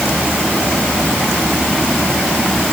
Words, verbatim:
(no speech)